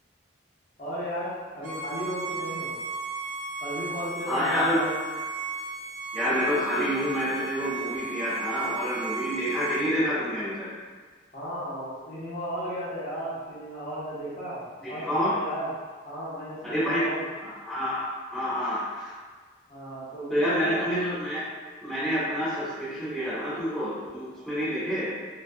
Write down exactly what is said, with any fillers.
और यार अभी खाली हो कि नहीं हो? कल भी कॉल किया। हाँ यार यार मैं तो खाली हूँ। मैंने तुझे वो मूवी किया था और मूवी देखा कि नहीं देखा तुमने अभी तक? हाँ सिनेमा हॉल गया था यार, सिनेमा हॉल में देखा। देखा? मस्त है यार। हाँ मैंने अरे भाई, सिनेमा हॉल। हाँ हाँ हाँ। हाँ तो तो यार मैंने तुम्हें जो मैं मैंने अपना सब्सक्रिप्शन दिया था ना तुमको, तुम उसमें नहीं देखे?